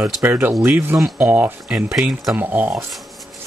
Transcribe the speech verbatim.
It's better to leave them off and paint them off.